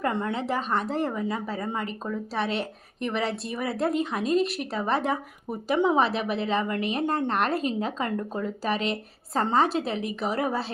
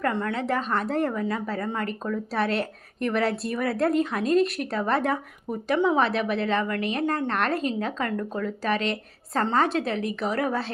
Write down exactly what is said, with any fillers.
ಪ್ರಮಾಣದ ಆದಾಯವನ್ನು ಬರಮಾಡಿಕೊಳ್ಳುತ್ತಾರೆ. ಇವರ ಜೀವನದಲ್ಲಿ ಅನಿರೀಕ್ಷಿತವಾದ ಉತ್ತಮವಾದ ಬದಲಾವಣೆಯನ್ನು ನಾಳೆಯಿಂದ ಕಂಡುಕೊಳ್ಳುತ್ತಾರೆ. ಸಮಾಜದಲ್ಲಿ ಗೌರವ